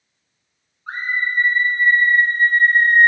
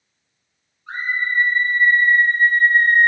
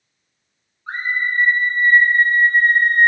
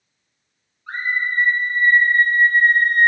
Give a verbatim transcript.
(no speech)